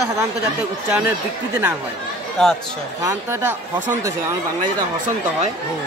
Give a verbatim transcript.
সাধারণত যাতে উচ্চারণের বিকৃতি না হয়। আচ্ছা, সাধারণত এটা হসন্ত ছিল, আমার বাংলায় যেটা হসন্ত হয়